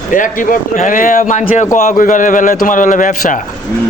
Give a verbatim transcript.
একই পত্র মানছে কোয়া কই করে বেলা তোমার বেলা ব্যবসা